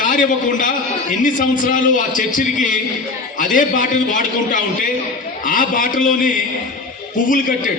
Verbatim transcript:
దారి ఇవ్వకుండా ఎన్ని సంవత్సరాలు ఆ చర్చికి అదే బాటను వాడుకుంటా ఉంటే ఆ బాటలోనే పువ్వులు కట్టాడు.